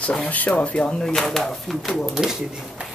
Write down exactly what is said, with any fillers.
So I'm sure if y'all knew y'all got a few who are wishing it.